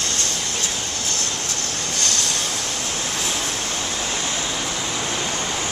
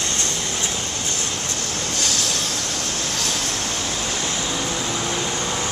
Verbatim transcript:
(no speech)